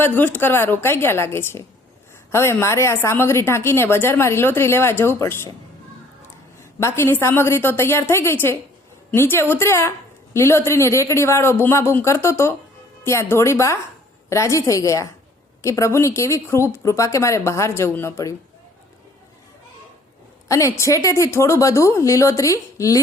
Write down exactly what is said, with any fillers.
ગોષ્ઠ કરવા રોકાઈ ગયા લાગે છે. હવે મારે આ સામગ્રી ઢાંકીને બજારમાં લીલોતરી લેવા જવું પડશે. બાકીની સામગ્રી તો તૈયાર થઈ ગઈ છે. નીચે ઉતર્યા લીલોતરીની રેકડી વાળો બૂમાબૂમ કરતો તો ત્યાં ધોળીબા રાજી થઈ ગયા કે પ્રભુની કેવી ખૂબ કૃપા કે મારે બહાર જવું ન પડ્યું. અને છેટેથી થોડું બધું લીલોતરી